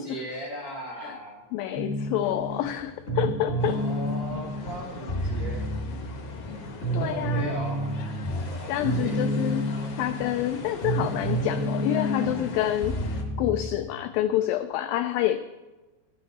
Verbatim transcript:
节啊，没错。哦，端午节。对呀、啊。这样子就是它跟，但这好难讲哦，因为它就是跟故事嘛，跟故事有关，啊，它也